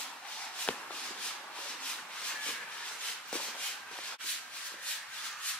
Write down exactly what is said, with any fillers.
(no speech)